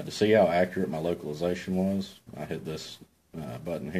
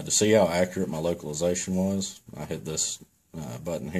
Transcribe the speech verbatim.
To see how accurate my localization was, I hit this uh, button